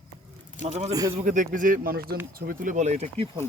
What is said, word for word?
মাঝে মাঝে ফেসবুকে দেখবি যে মানুষজন ছবি তুলে বলে এটা কি ফল